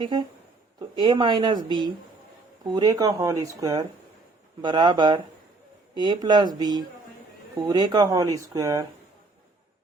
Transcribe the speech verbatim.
ठीक है। तो a माइनस बी पूरे का होल स्क्वायर बराबर a प्लस बी पूरे का होल स्क्वायर